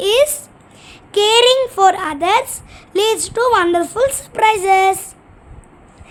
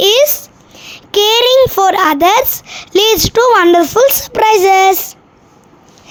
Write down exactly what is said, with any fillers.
is caring for others leads to wonderful surprises.